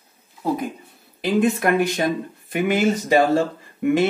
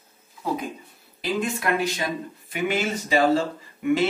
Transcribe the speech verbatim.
Okay, in this condition females develop male